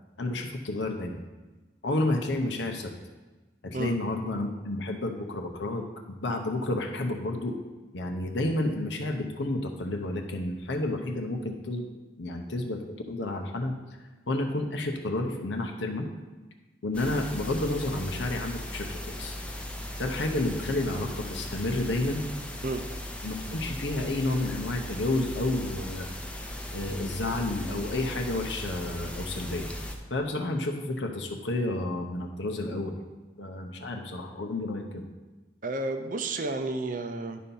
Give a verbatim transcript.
أنا باشوفها بتتغيّر دايمًا، عمر ما هتلاقي المشاعر ثابتة، هتلاقي إمم. النهارده أنا ممكن باحبك، بكرة باكرهك، بعد بكرة باحبك برضه، يعني دايمًا المشاعر بتكون متقلّبة، لكن الحاجة الوحيدة اللي ممكن تث يعني تثبت وتفضل على حالها، هو إني أكون آخد قرار في إن أنا أحترمك، وإن أنا بغض النظر عن مشاعري عنك بشكل كويس، ده الحاجة اللي بتخلّي العلاقة تستمر دايمًا، إمم. وما تكونش فيها أي نوع من أنواع التجاوز أو آآ الزعل أو أي حاجة وحشة أو سلبية، فبصراحة باشوفها فكرة تسويقية من الطراز الأول، فمش عارف بصراحة قُل لي رأيك كده. آآ بُص يعني